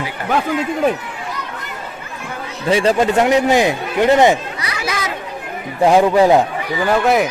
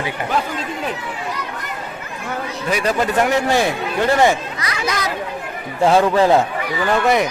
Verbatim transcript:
बासुंदी तिकडे दही धपाटे चांगले आहेत नाही केवढे नाहीत दहा रुपयाला. तुझं नाव काय?